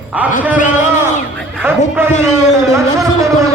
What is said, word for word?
అక్షరాల ముప్పై లక్షల